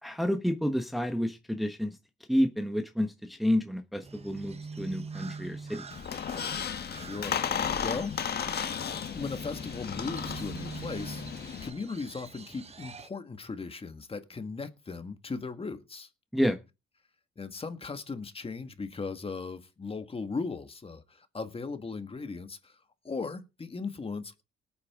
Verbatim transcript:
How do people decide which traditions to keep and which ones to change when a festival moves to a new country or city? Sure. Well, when a festival moves to a new place, communities often keep important traditions that connect them to their roots. Yeah. And some customs change because of local rules, uh, available ingredients, or the influence